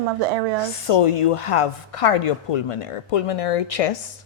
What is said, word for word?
of the areas? So you have cardiopulmonary, pulmonary chest,